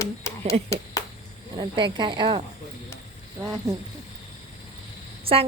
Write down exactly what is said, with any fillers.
นั่นแปลงไข่อ้อว่าสั่ง